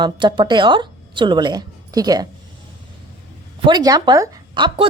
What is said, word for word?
चटपटे और चुलबुले। ठीक है, फॉर एग्जाम्पल आपको